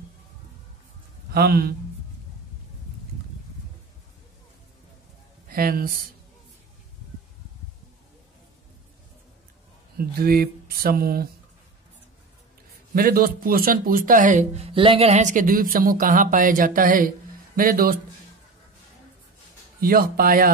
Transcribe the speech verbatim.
हम hence द्वीप समूह। मेरे दोस्त क्वेश्चन पूछता है लैंगरहैंस के द्वीप समूह कहाँ पाया जाता है। मेरे दोस्त यह पाया